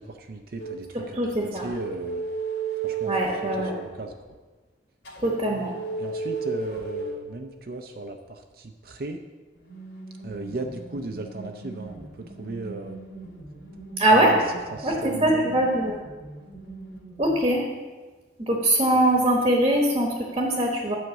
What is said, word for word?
opportunités, tu as des trucs à Surtout, c'est ça. euh, franchement, faut Ouais, ouais, sauter sur ouais. l'occasion, quoi. Totalement. Et ensuite, euh, même tu vois, sur la partie prêt, euh, il y a du coup des alternatives, hein. On peut trouver euh, Ah ouais? certains Ouais, c'est ça, systèmes. tu vois. je- Ok. Donc sans intérêt, sans truc comme ça, tu vois.